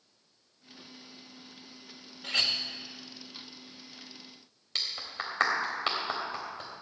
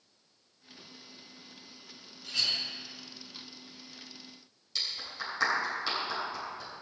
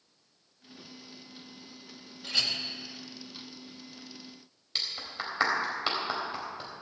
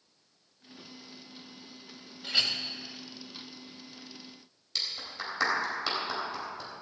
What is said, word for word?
(no speech)